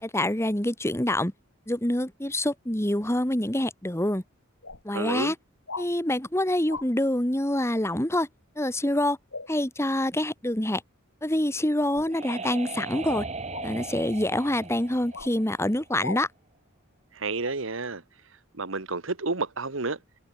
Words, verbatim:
để tạo ra những cái chuyển động giúp nước tiếp xúc nhiều hơn với những cái hạt đường. Ngoài ra thì bạn cũng có thể dùng đường như là lỏng thôi, tức là siro thay cho cái hạt đường hạt. Bởi vì siro á, nó đã tan sẵn rồi, và nó sẽ dễ hòa tan hơn khi mà ở nước lạnh đó. Hay đó nha. Mà mình còn thích uống mật ong nữa.